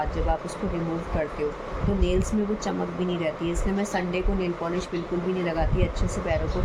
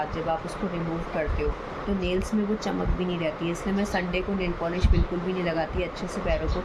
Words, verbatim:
जब आप उसको रिमूव करते हो तो नेल्स में वो चमक भी नहीं रहती है, इसलिए मैं संडे को नेल पॉलिश बिल्कुल भी नहीं लगाती, अच्छे से पैरों को